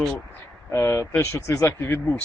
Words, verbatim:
Те, що цей захід відбувся,